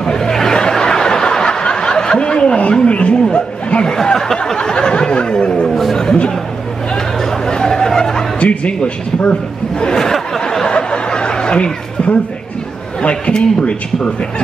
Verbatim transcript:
어, 근데 이쪽으로. Oh. Dude's English is perfect. I mean, perfect. Like Cambridge perfect.